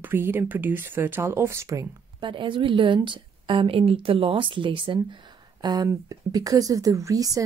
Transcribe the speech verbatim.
breed and produce fertile offspring. But as we learned um, in the last lesson, um, because of the recent